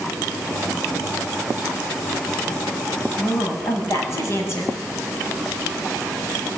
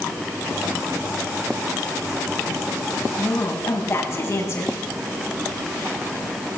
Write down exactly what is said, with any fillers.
Oh, oh, that's his answer.